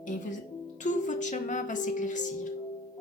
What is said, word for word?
et vous, tout votre chemin va s'éclaircir.